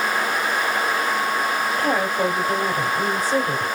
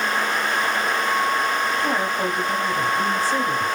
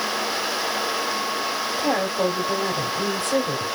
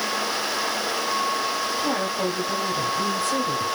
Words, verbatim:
Car folded the letter and inserted it.